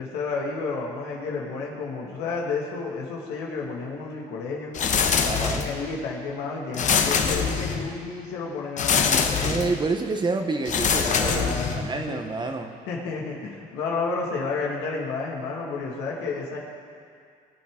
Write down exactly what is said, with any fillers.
estar ahí, pero vamos a ver que le ponen como, tú sabes, de eso, esos sellos que le ponían uno en el colegio, la ponen ahí que están quemados y tienen que y se lo ponen a la por eso que se llama Pikachu. Ay, hermano. No, no, pero se va a ganar la imagen, hermano, porque sabes que esa